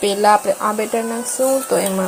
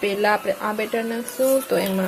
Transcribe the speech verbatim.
પહેલાં આપણે આ બેટર નાખશું તો એમાં